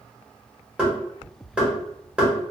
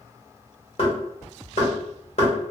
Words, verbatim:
(no speech)